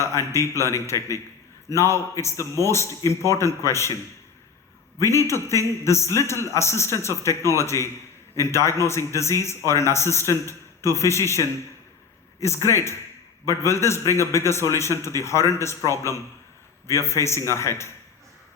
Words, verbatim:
and deep learning technique. Now it's the most important question. We need to think this little assistance of technology in diagnosing disease or an assistant to a physician is great, but will this bring a bigger solution to the horrendous problem we are facing ahead?